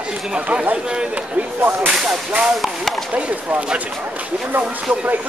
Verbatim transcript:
We fucking got jars and we don't play this far. We didn't know we still play.